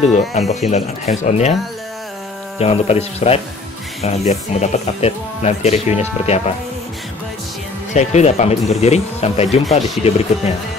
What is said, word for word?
dulu unboxing dan hands-on-nya. Jangan lupa di subscribe nah, biar kamu dapat update nanti reviewnya seperti apa. Saya Kri udah pamit undur diri, sampai jumpa di video berikutnya.